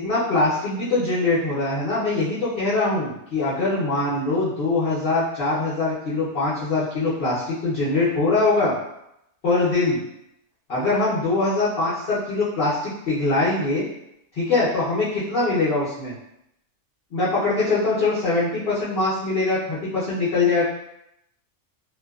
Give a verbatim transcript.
इतना प्लास्टिक भी तो जनरेट हो रहा है ना, मैं यही तो कह रहा हूँ कि अगर मान लो दो हज़ार चार हज़ार किलो पांच हज़ार किलो प्लास्टिक तो जनरेट हो रहा होगा पर दिन, अगर हम दो हज़ार पांच हज़ार किलो प्लास्टिक पिघलाएंगे, ठीक है, तो हमें कितना मिलेगा उसमें? मैं पकड़ के चलता हूँ, चलो सेवेंटी परसेंट मास मिलेगा, थर्टी परसेंट निकल जाएगा,